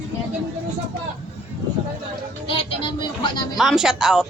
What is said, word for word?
Eh, tingnan mo yung kuha namin. Ma'am, shout out.